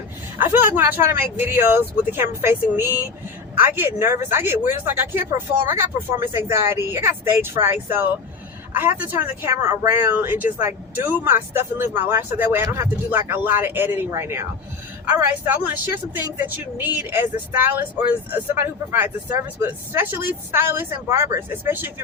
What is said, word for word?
I feel like when I try to make videos with the camera facing me, I get nervous. I get weird. It's like I can't perform. I got performance anxiety. I got stage fright. So I have to turn the camera around and just like do my stuff and live my life. So that way I don't have to do like a lot of editing right now. All right, so I want to share some things that you need as a stylist or as somebody who provides a service, but especially stylists and barbers, especially if you're